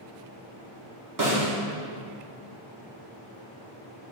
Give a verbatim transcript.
(no speech)